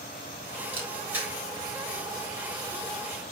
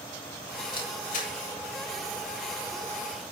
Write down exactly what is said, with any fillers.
(no speech)